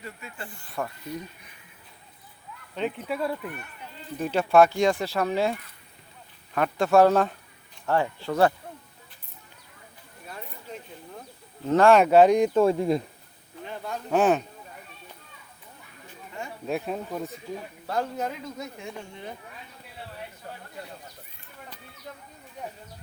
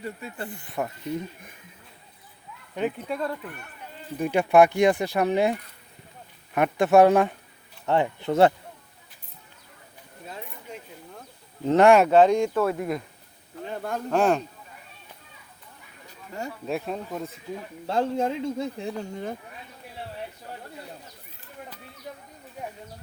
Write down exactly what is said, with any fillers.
ফাঁকি আরে কিটা করো তুমি? দুইটা ফাঁকি আছে সামনে, হাঁটতে পারে না। আয় সোজা। না গাড়ি তো ওইদিকে। হ্যাঁ দেখেন পরিস্থিতি। বালু গাড়ি ঢুকাইছে।